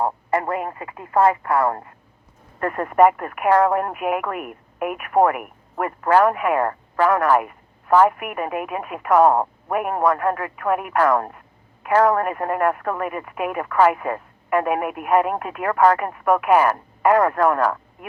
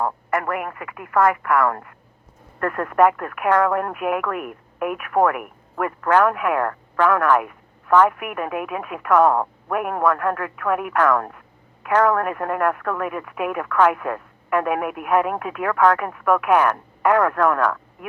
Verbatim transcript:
and weighing sixty-five pounds. The suspect is Carolyn J. Gleave, age forty, with brown hair, brown eyes, five feet and eight inches tall, weighing one hundred twenty pounds. Carolyn is in an escalated state of crisis, and they may be heading to Deer Park in Spokane, Arizona.